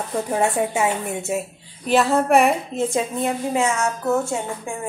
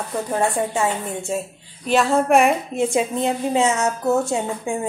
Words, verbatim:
आपको थोड़ा सा टाइम मिल जाए। यहाँ पर ये चटनी अभी मैं आपको चैनल पे